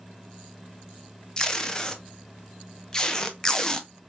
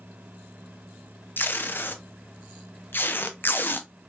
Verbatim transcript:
(no speech)